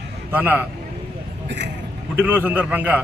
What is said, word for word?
తన పుట్టినరోజు సందర్భంగా